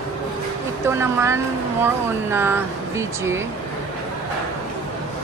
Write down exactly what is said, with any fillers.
Ito naman more on uh, V G.